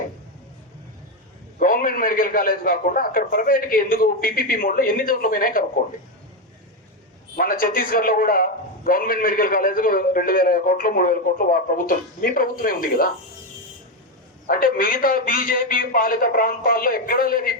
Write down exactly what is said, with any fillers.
Government medical college కాకుండా అక్కడ private కి ఎందుకు పీపీపీ మోడ్ లో ఎన్ని చోట్ల పోయినాయి కనుక్కోండి. మన ఛత్తీస్గఢ్ లో కూడా గవర్నమెంట్ మెడికల్ కాలేజ్ రెండు వేల కోట్లు మూడు వేల కోట్లు ప్రభుత్వం, మీ ప్రభుత్వమే ఉంది కదా. అంటే మిగతా బీజేపీ పాలిత ప్రాంతాల్లో ఎక్కడా లేదు.